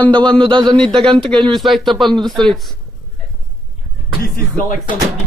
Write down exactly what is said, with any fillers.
And the one who doesn't need the gun to gain respect upon the streets. This is Alexander.